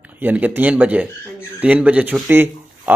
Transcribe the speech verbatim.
यानी कि तीन बजे तीन बजे छुट्टी,